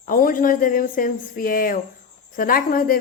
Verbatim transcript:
Aonde nós devemos ser fiel? Será que nós devemos